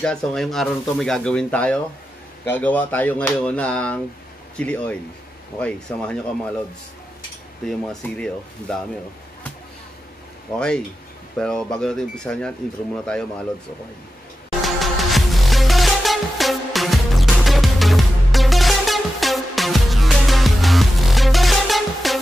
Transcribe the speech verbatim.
So ngayong araw na to may gagawin tayo. Gagawa tayo ngayon ng chili oil. Okay, samahan nyo ko mga lods. Ito yung mga sili, oh. Ang dami, oh. Okay, pero bago natin umpisahan yan, intro muna tayo mga lods. Okay.